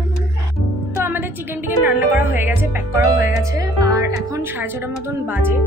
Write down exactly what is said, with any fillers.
তো আমাদের চিকেন টিকেন রান্না করা হয়ে গেছে, প্যাক করা হয়ে গেছে, আর এখন সাড়ে ছটার মতন বাজে।